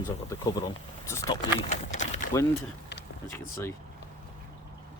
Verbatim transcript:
I've got the cover on to stop the wind, as you can see.